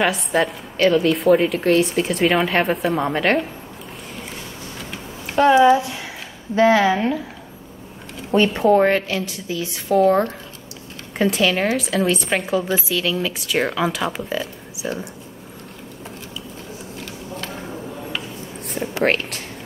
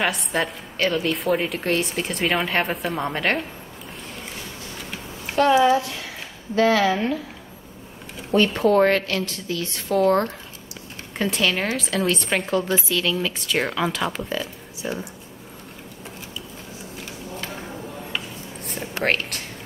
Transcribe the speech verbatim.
trust that it'll be forty degrees because we don't have a thermometer. But then we pour it into these four containers and we sprinkle the seeding mixture on top of it. So, so great.